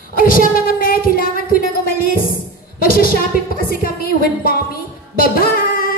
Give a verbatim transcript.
O siya mga me, kailangan ko nang umalis. Magsha-shopping pa kasi kami with mommy. Bye-bye!